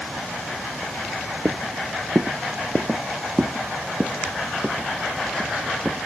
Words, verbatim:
(no speech)